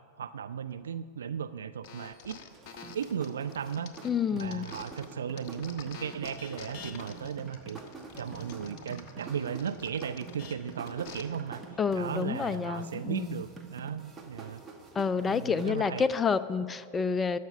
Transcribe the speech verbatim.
hoạt động bên những cái lĩnh vực nghệ thuật mà ít ít người quan tâm á, Ừm. mà họ thực sự là những những cái đa cây lẻ thì mời tới để mà kiểu cho mọi người, cho đặc biệt là lớp trẻ, tại vì chương trình toàn là lớp trẻ không mà, Ừ, đó đúng rồi là họ nhờ. sẽ biết Ừm. được đó. Dạ. Ừ, đấy, kiểu như là kết hợp, ừ,